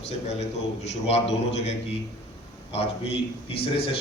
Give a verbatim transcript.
सबसे पहले तो जो शुरुआत दोनों जगह की, आज भी तीसरे सेशन